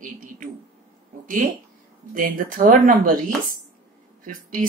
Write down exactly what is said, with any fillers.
eighty-two. Okay. Then the third number is fifty-six.